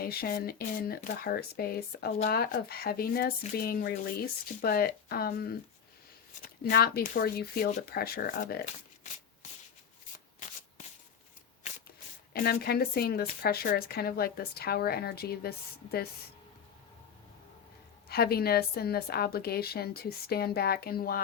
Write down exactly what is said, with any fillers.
in the heart space. A lot of heaviness being released, but um, not before you feel the pressure of it. And I'm kind of seeing this pressure as kind of like this tower energy, this this heaviness and this obligation to stand back and watch